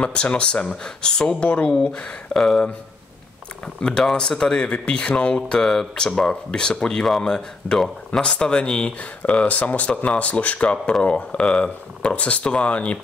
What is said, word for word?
přenosem souborů. Dá se tady vypíchnout, třeba když se podíváme do nastavení, samostatná složka pro, pro cestování,